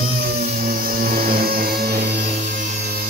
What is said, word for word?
(no speech)